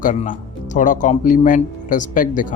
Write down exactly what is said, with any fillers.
करना, थोड़ा complement, respect दिखाना।